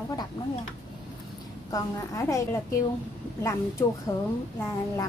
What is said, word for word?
không có đập nó nha. Còn ở đây là kêu làm chùa Khượng, là làm